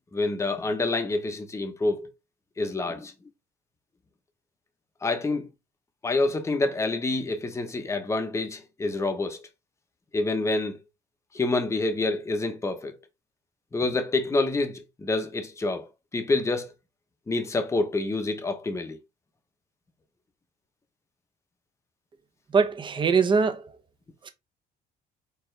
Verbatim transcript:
when the underlying efficiency improved is large. I think I also think that L E D efficiency advantage is robust even when human behavior isn't perfect because the technology j- does its job. People just need support to use it optimally. But here is a